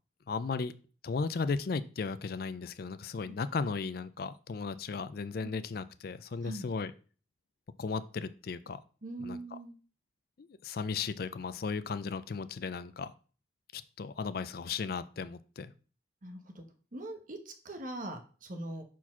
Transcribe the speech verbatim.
あんまり友達ができないっていうわけじゃないんですけど、なんかすごい仲のいいなんか友達が全然できなくて、そんではい。すごい、ま、困ってるっていうか、うーま、なんか、ん。寂しいというか、ま、そういう感じの気持ちでなんか、ちょっとアドバイスが欲しいなって思って。なるほど。ま、いつからその